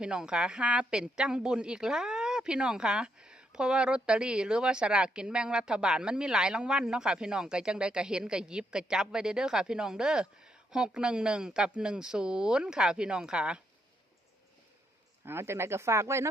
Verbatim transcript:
พี่น้องคะห้าเป็นจังบุญอีกล่ะพี่น้องคะเพราะว่าลอตเตอรี่หรือว่าสลากกินแบ่งรัฐบาลมันมีหลายรางวัลเนาะค่ะพี่น้องก็จังได้ก็เห็นก็หยิบก็จับไว้เด้อค่ะพี่น้องเด้อหกหนึ่งหนึ่งกับหนึ่งศูนย์ค่ะพี่น้องค่ะเอาจังได้ก็ฝากไว้เนาะ